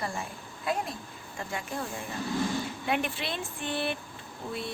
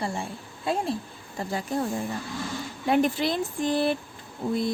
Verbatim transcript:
तला है है कि नहीं, तब जाके हो जाएगा। Then differentiate we